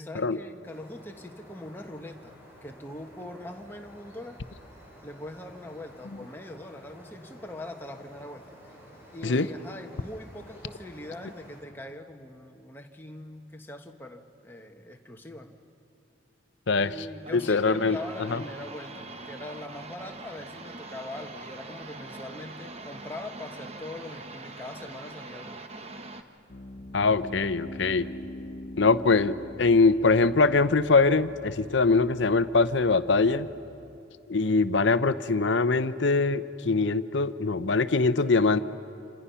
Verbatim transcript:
¿Sabes que Call of Duty existe como una ruleta? Que tú por más o menos un dólar le puedes dar una vuelta, o por medio dólar, algo así, súper barata la primera vuelta. Y ¿sí? Hay muy pocas posibilidades de que te caiga como un, una skin que sea súper eh, exclusiva. O sea, es literalmente. La primera vuelta, que era la más barata, a ver si me tocaba algo. Y era como que mensualmente compraba para hacer todos los skins y cada semana salía algo. Ah, ok, ok. No, pues, en, por ejemplo, acá en Free Fire existe también lo que se llama el pase de batalla y vale aproximadamente quinientos, no, vale quinientos diamantes.